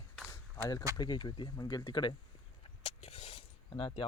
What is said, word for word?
आलेला कपडे घ्यायची होती मग गेली तिकडे आणि ती